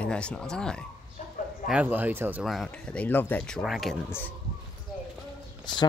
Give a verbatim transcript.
And that's not, I don't know. They have got hotels around here. They love their dragons. So